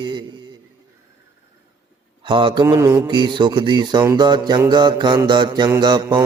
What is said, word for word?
ਹਾਕਮ ਨੂੰ ਕੀ ਸੁਖ ਦੀ ਸੌਂਦਾ, ਚੰਗਾ ਖਾਂਦਾ ਚੰਗਾ ਪਾਉਂਦਾ।